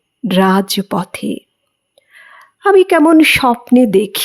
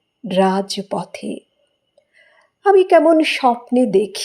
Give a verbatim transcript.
রাজপথে। আমি কেমন স্বপ্নে দেখি